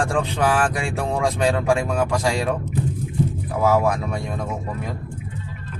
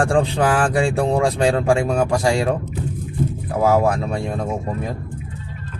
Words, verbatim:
Drops, mga ganitong oras mayroon pa rin mga pasahero. Kawawa naman yung nagko-commute.